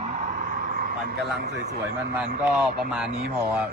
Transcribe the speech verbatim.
ปั่นกำลังสวยๆมันๆก็ประมาณนี้พอ